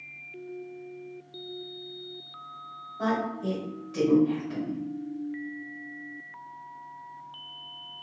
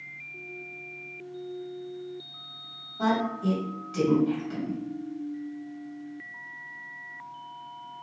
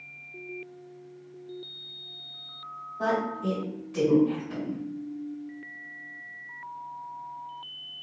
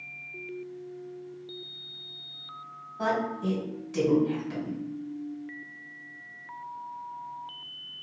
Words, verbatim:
But it didn't happen.